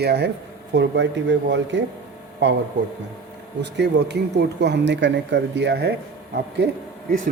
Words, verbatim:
किया है four by two way wall के पावर पोर्ट में। उसके वर्किंग पोर्ट को हमने कनेक्ट कर दिया है आपके इस